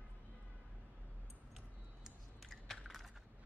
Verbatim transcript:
(no speech)